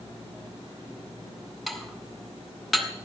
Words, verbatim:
(no speech)